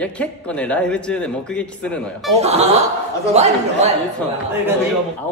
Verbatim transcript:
いや結構ねライブ中で目撃するのよ。おっマジでマジで